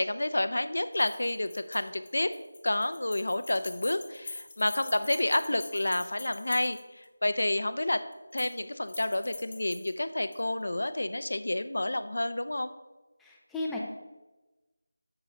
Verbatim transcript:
Cảm thấy thoải mái nhất là khi được thực hành trực tiếp, có người hỗ trợ từng bước mà không cảm thấy bị áp lực là phải làm ngay. Vậy thì không biết là thêm những cái phần trao đổi về kinh nghiệm giữa các thầy cô nữa thì nó sẽ dễ mở lòng hơn đúng không? Khi mà